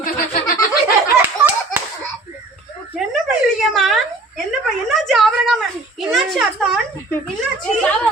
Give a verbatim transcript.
என்ன பண்றீங்கம்மா? என்ன என்னாச்சு? ஆபரகாம் என்னாச்சு? அத்தான் என்னாச்சு?